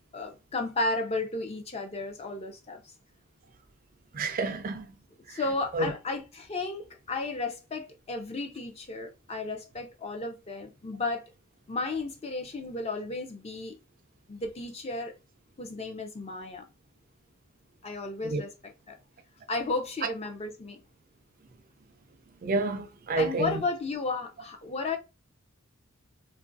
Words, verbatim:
uh, comparable to each other's, all those stuffs. So I, Oh, I think I respect every teacher. I respect all of them, but my inspiration will always be the teacher whose name is Maya. I always yeah, respect her. I hope she remembers me. yeah, I And what think about you? Uh, h- What are